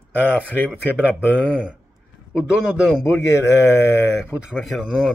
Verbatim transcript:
a Febraban, o dono do hambúrguer, é, puta, como é que era o nome?